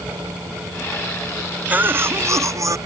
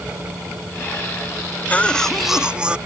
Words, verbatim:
(no speech)